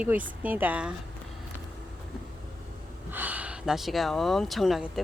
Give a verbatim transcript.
이고 있습니다. 날씨가 엄청나게 뜨거워요.